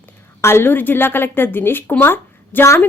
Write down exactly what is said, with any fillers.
అల్లూరు జిల్లా కలెక్టర్ దినేష్ కుమార్, జామి